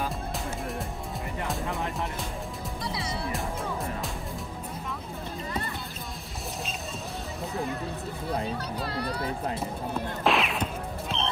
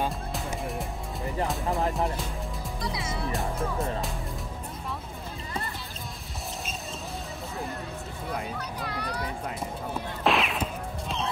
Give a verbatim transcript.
啊，对对对，等一下，他们还差两个。一季啊，真的啦。但是我们第一次出来，比外面在杯赛呢，他们。